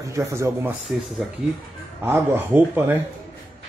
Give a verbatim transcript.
A gente vai fazer algumas cestas aqui. Água, roupa, né?